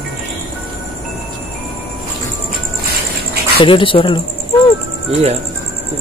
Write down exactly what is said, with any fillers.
Tadi ada suara lu? Iya.